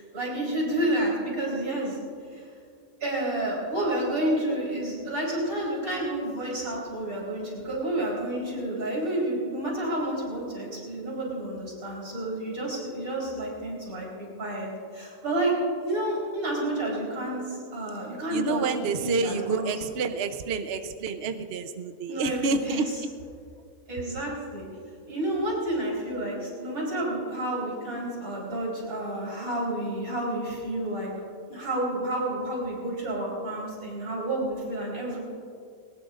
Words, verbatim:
Like you should do that because yes, uh, what we are going through is like sometimes we can't even voice out what we are going through because what we are going through, like even if you, no matter how much you want to explain, nobody will understand. So you just you just like tend to like be quiet. But like you know, in as much as you can't, uh, you You can't know when they dodge say you go reality. explain, explain, explain, evidence no No evidence. dey. Exactly. You know, one thing I feel like, no matter how we can't uh, dodge uh, how we how we feel like how how how we go through our prompts and how what we feel and everything.